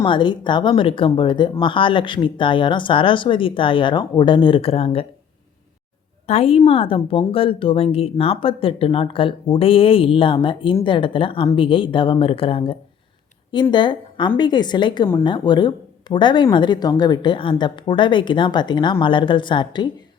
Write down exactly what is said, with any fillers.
மாதிரி தவம் இருக்கும் பொழுது மகாலட்சுமி தாயாரும் சரஸ்வதி தாயாரும் உடன் இருக்கிறாங்க. தை மாதம் பொங்கல் துவங்கி நாற்பத்தெட்டு நாட்கள் உடையே இல்லாமல் இந்த இடத்துல அம்பிகை தவம் இருக்கிறாங்க. இந்த அம்பிகை சிலைக்கு முன்னே ஒரு புடவை மாதிரி தொங்க விட்டு அந்த புடவைக்கு தான் பார்த்திங்கன்னா மலர்கள் சாற்றி